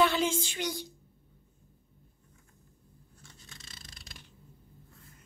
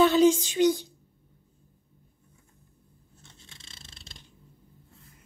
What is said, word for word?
Par l'essuie.